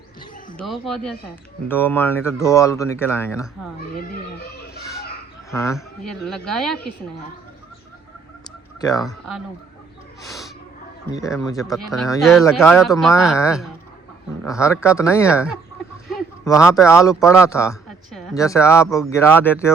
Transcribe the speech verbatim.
दो पौधे सर, दो मान नहीं तो दो आलू तो निकल आएंगे ना। हाँ ये भी है। हाँ ये लगाया किसने है? क्या आलू? ये मुझे पता नहीं, ये लगाया तो मैं है, हरकत नहीं है। वहाँ पे आलू पड़ा था। अच्छा। जैसे आप गिरा देते हो